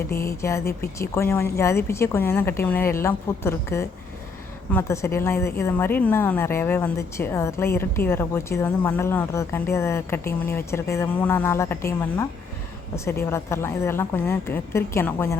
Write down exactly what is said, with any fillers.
செடி, ஜாதி பிச்சி கொஞ்சம் கொஞ்சம் ஜாதி பிச்சி கொஞ்சம் கொஞ்சம் கட்டி முன்னாடி எல்லாம் பூத்துருக்கு. மற்ற செடியெல்லாம் இது இது மாதிரி இன்னும் நிறையாவே வந்துச்சு. அதெல்லாம் இருட்டி வர போச்சு. இது வந்து மண்ணில் நடுறதுக்காண்டி அதை கட்டிங் பண்ணி வச்சுருக்கேன். இதை மூணா நாளாக கட்டிங் பண்ணால் செடி வளர்த்துடலாம். இதெல்லாம் கொஞ்சம் பிரிக்கணும் கொஞ்சம்